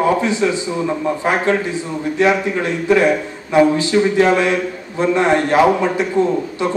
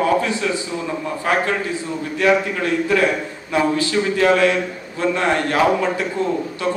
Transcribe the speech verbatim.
officers, ನಮ್ಮ faculties, ವಿದ್ಯಾರ್ಥಿಗಳು ಇದ್ರೆ ನಾವು ವಿಶ್ವವಿದ್ಯಾಲಯವನ್ನ ಯಾವ ಮಟ್ಟಕ್ಕೂ ತಗೋ